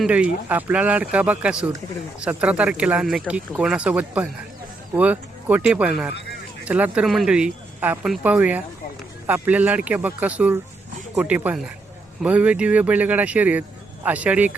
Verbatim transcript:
मंडळी, आपला लाडका बकासूर सतरा तारखेला नक्की कोणासोबत पळणार व कोठे पळणार? चला तर मंडळी आपण पाहूया आपल्या लाडक्या बकासूर कोठे पळणार. भव्य दिव्य बैलगाडा शर्यत आषाढी